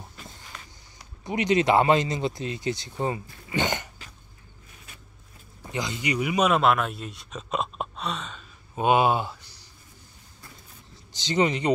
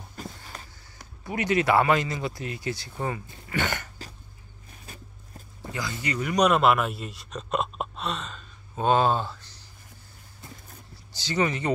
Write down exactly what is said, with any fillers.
뿌리들이 남아있는 것들이 이게 지금 야 이게 얼마나 많아 이게 와 지금 이게